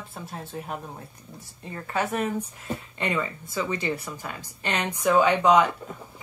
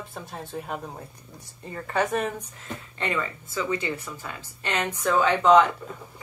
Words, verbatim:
Sometimes we have them with your cousins. Anyway, so we do sometimes. And so I bought